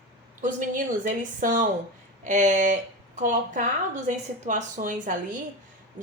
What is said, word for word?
os meninos, eles são é, colocados em situações ali